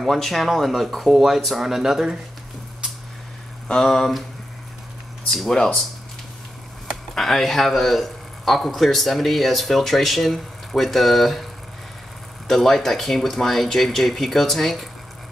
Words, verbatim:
one channel and the coal whites are on another. Um, let's see, what else? I have a Aqua Clear seventy as filtration with the, the light that came with my J V J Pico tank.